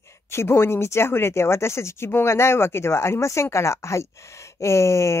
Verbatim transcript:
希望に満ち溢れて、私たち希望がないわけではありませんから、はい。えー